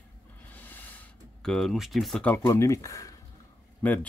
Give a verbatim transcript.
că nu știm să calculăm nimic. Merge.